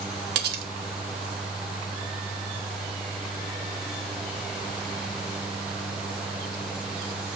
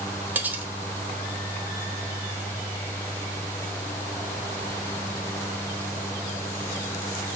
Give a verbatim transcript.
(no speech)